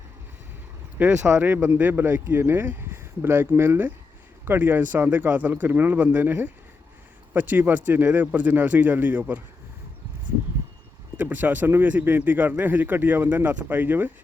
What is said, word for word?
ਇਹ ਸਾਰੇ ਬੰਦੇ ਬਲੈਕੀਏ ਨੇ, ਬਲੈਕਮੇਲ ਨੇ, ਘਟੀਆ ਇਨਸਾਨ ਦੇ ਕਾਤਲ ਕ੍ਰਿਮੀਨਲ ਬੰਦੇ ਨੇ। ਇਹ ਪੱਚੀ ਪਰਚੇ ਨੇ ਇਹਦੇ ਉੱਪਰ, ਜਰਨੈਲ ਸਿੰਘ ਜੈਲੀ ਦੇ ਉੱਪਰ। ਅਤੇ ਪ੍ਰਸ਼ਾਸਨ ਨੂੰ ਵੀ ਅਸੀਂ ਬੇਨਤੀ ਕਰਦੇ ਹਾਂ, ਹਜੇ ਘਟੀਆ ਬੰਦੇ ਨੱਥ ਪਾਈ ਜਾਵੇ।